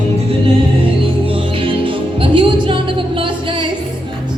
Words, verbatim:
A huge round of applause, guys.